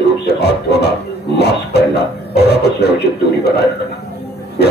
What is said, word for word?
रूप से हाथ धोना, मास्क पहनना और आपस में उचित दूरी बनाए रखना।